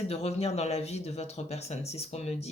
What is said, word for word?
de revenir dans la vie de votre personne. C'est ce qu'on me dit.